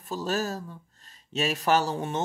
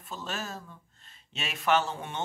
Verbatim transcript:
fulano, e aí falam o nome